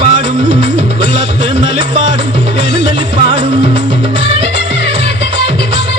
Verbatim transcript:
നലിപ്പാടും കൊല്ലത്ത് നലിപ്പാടും ഏന് നലിപ്പാടും